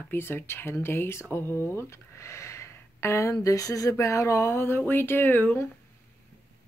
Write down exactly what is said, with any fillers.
Puppies are ten days old, and this is about all that we do.